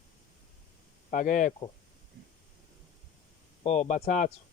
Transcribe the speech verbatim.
akekho or bathathu.